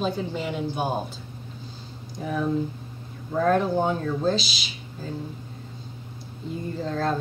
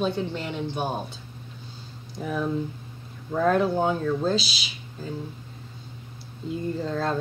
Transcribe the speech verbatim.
like a man involved. Um, right along your wish, and you either have